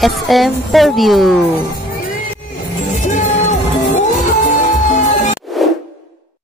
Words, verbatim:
ép em Preview.